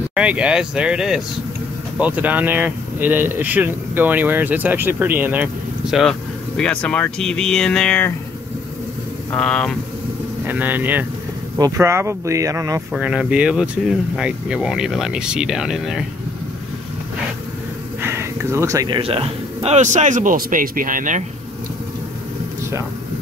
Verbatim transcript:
Alright guys, there it is. Bolted on there. It, it shouldn't go anywhere. It's actually pretty in there. So we got some R T V in there. Um, and then yeah, we'll probably, I don't know if we're gonna be able to. I, it won't even let me see down in there. Because it looks like there's a, oh, a sizable space behind there. So.